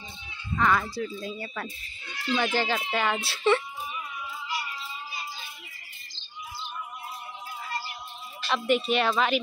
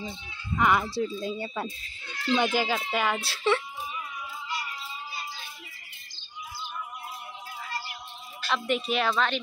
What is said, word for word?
हाँ झूल लेंगे अपन, मजे करते हैं आज। अब देखिए हमारी